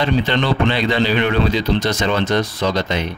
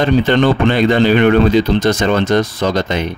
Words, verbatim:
तर मित्रांनो, पुन्हा एकदा नवीन व्हिडिओमध्ये तुमचं सर्वांचं स्वागत आहे.